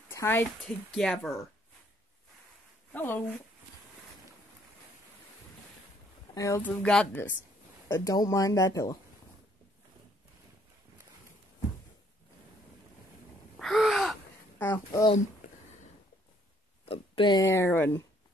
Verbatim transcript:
tied together. Hello. I also got this. Uh, don't mind that pillow. oh, um, a bear and